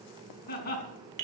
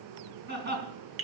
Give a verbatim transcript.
(no speech)